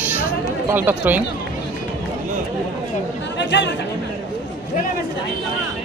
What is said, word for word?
পাল্টা থ্রোয়িং